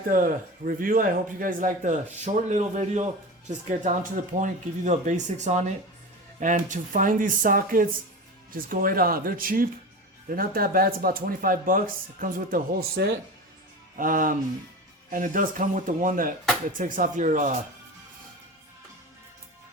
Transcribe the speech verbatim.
The review, I hope you guys like the short little video. Just get down to the point, give you the basics on it. And to find these sockets, just go ahead, uh, they're cheap, they're not that bad. It's about twenty-five bucks. It comes with the whole set, um, and it does come with the one that, that takes off your uh,